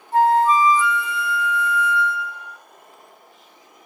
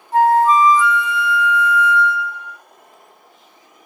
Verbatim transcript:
(no speech)